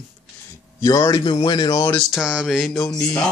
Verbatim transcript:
You already been winning all this time. Ain't no need. Stop.